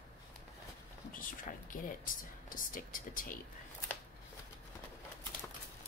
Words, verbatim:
I'll just try to get it to stick to the tape.